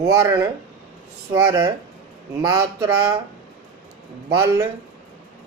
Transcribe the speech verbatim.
वर्ण, स्वर, मात्रा, बल,